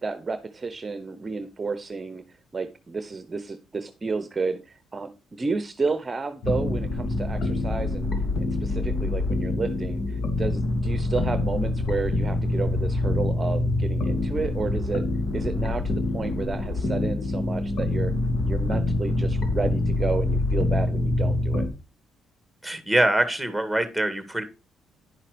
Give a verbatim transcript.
that repetition reinforcing, like this is this is this feels good. Uh, do you still have though, when it comes to exercise and, and specifically like when you're lifting, does do you still have moments where you have to get over this hurdle of getting into it, or does it is it now to the point where that has set in so much that you're you're mentally just ready to go and you feel bad when you don't do it? Yeah, actually, ri- right there, you pretty